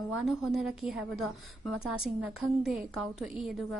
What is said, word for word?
वाना होनरकी हाबदो मचासिंगना खंगदे काउथोई अदुगा